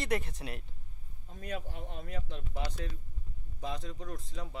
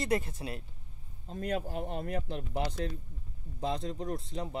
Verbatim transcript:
কি দেখেছেন? এই আমি আমি আপনার বাসের বাসের উপরে উঠছিলাম।